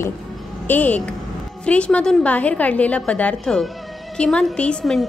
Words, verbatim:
एक फ्रीजमधून बाहेर काढलेला पदार्थ किमान तीस मिनिट